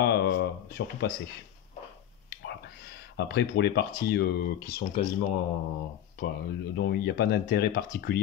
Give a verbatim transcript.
euh, surtout passer. Voilà. Après, pour les parties euh, qui sont quasiment, euh, dont il n'y a pas d'intérêt particulier